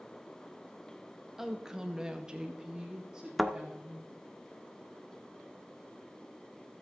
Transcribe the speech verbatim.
Oh, calm down, J P. Sit down.